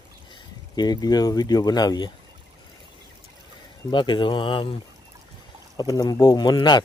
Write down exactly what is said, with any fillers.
કે એક દિવસ વિડીયો બનાવીએ. બાકી તો આમ આપણને બહુ મન ના